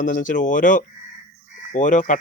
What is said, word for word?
എന്താണെന്ന് വെച്ചാൽ ഓരോ ഓരോ